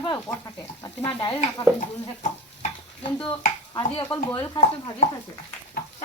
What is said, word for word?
ওপৰত থাকে মাটিমাহ দাইল নাখাওঁ যোন খাওঁ কিন্তু আজি অকল বইল খাইছোঁ ভাজি খাইছোঁ